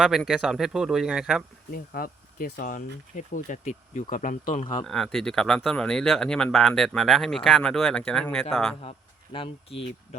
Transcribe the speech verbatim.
ว่าเป็นเกสรเพศผู้ดูยังไงครับนี่ครับเกสรเพศผู้จะติดอยู่กับลำต้นครับอ่าติดอยู่กับลำต้นแบบนี้เลือกอันที่มันบานเด็ดมาแล้วให้มีก้านมาด้วยหลังจากนั้นทำไงต่อครับนำกีบ